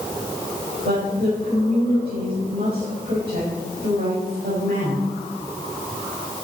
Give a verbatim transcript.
but the communities must protect the rights of man.